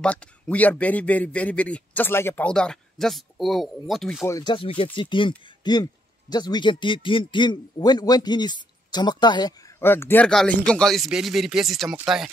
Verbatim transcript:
but we are very, very, very, very, just like a powder, just uh, what we call, just we can see thin, thin, just we can thin, thin, thin. When when thin is chamakta hai, uh, their gal, Hinkyong gal is very, very face is chamakta hai.